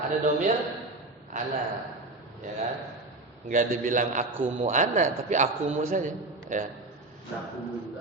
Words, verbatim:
ada domir ana, ya kan? Enggak dibilang akumu ana, tapi akumu saja, ya.